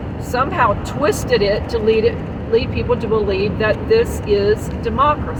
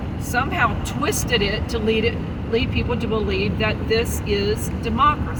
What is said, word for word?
somehow twisted it to lead it lead people to believe that this is democracy.